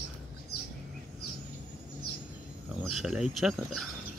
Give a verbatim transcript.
সমস্যা নাই, ইচ্ছা কথা।